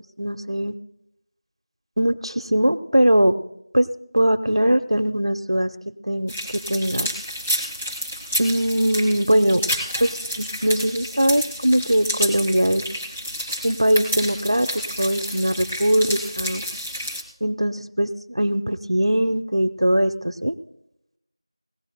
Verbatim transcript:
no sé muchísimo, pero pues puedo aclararte algunas dudas que, ten- que tengas. Mm, bueno, pues no sé si sabes como que Colombia es un país democrático, es una república, entonces pues hay un presidente y todo esto, ¿sí?